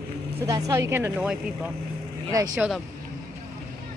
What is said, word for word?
So that's how you can annoy people. Yeah. Okay, show them.